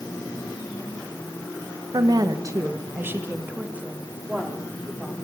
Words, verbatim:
Her manner, too, as she came towards him, was